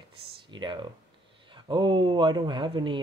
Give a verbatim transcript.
You know, oh, I don't have any